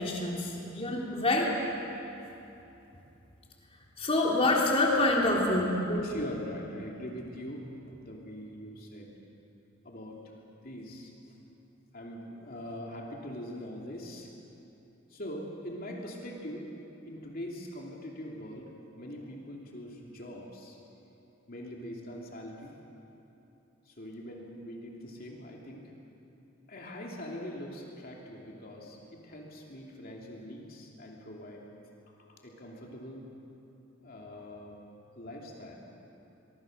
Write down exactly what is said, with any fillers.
questions, right? So, what's your point of view? Totally all right. I agree with you the way you said about this. I'm uh, happy to listen all this. So, in my perspective, in today's competitive world, many people choose jobs mainly based on salary. So, even we did the same. I think a high salary looks attractive because it helps meet financial needs and provide a comfortable uh, lifestyle.